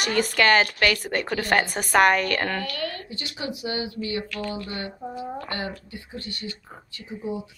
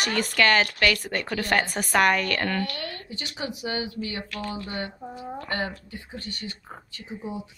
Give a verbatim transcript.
She's scared basically it could affect yeah. her sight, and it just concerns me of all the um, difficulties she's, she could go